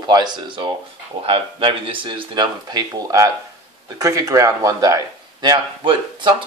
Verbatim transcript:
places, or, or have, maybe this is the number of people at the cricket ground one day. Now, what sometimes